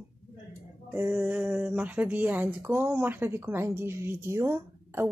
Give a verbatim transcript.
مرحبا بيا عندكم، مرحبا بكم عندي في فيديو